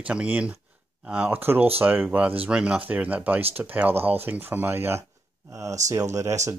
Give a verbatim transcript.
coming in. Uh, I could also, uh, there's room enough there in that base to power the whole thing from a uh, uh, C L lead acid